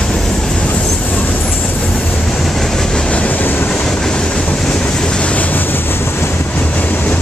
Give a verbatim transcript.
(no speech)